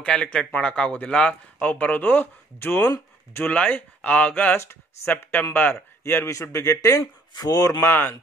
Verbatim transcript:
Calculate ಮಾಡೋಕ್ಕಾಗೋದಿಲ್ಲ. ಅವು ಬರೋದು June, July, August, September. Year we should be getting four month.